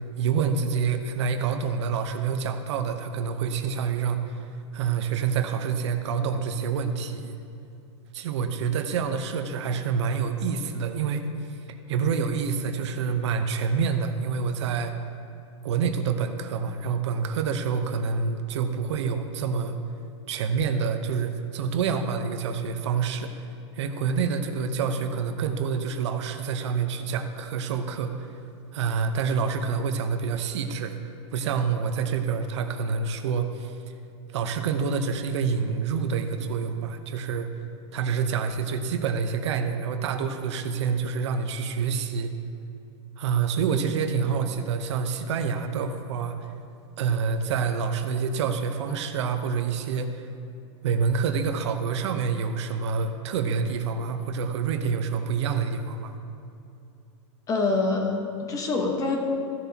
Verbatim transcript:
疑问自己难以搞懂的，老师没有讲到的，他可能会倾向于让嗯、呃、学生在考试前搞懂这些问题。其实我觉得这样的设置还是蛮有意思的，因为也不是说有意思，就是蛮全面的。因为我在国内读的本科嘛，然后本科的时候可能就不会有这么全面的，就是这么多样化的一个教学方式。因为国内的这个教学可能更多的就是老师在上面去讲课授课，呃，但是老师可能会讲的比较细致，不像我在这边，他可能说老师更多的只是一个引入的一个作用吧，就是他只是讲一些最基本的一些概念，然后大多数的时间就是让你去学习，啊、呃，所以我其实也挺好奇的，像西班牙的话，呃，在老师的一些教学方式啊，或者一些每门课的一个考核上面有什么特别的地方吗？或者和瑞典有什么不一样的地方吗？呃，就是我在